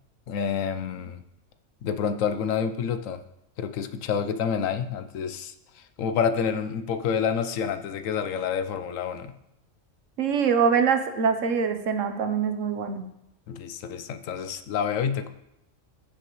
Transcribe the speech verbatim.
Em, de pronto alguna de un piloto. Creo que he escuchado que también hay, antes, como para tener un, un poco de la noción antes de que salga la de Fórmula Uno. Sí, o ve las- la serie de escena, también es muy bueno. Listo, listo. Entonces la veo y te